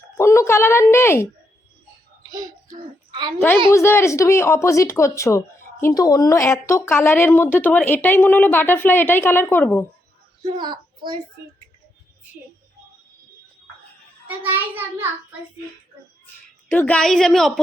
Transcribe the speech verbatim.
অন্য কালার আর নেই? তাই বুঝতে পেরেছি তুমি অপোজিট করছো, কিন্তু অন্য এত কালারের মধ্যে তোমার এটাই মনে হলো বাটারফ্লাই, এটাই কালার করবো। তো গাইজ আমি অপোজিট